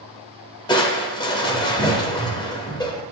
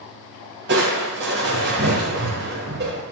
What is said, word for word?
(no speech)